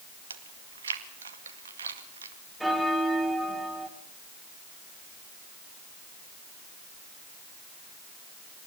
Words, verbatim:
(no speech)